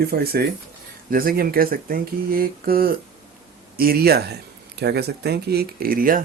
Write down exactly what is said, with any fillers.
से जैसे कि हम कह सकते हैं कि ये एक एरिया है, क्या कह सकते हैं कि एक एरिया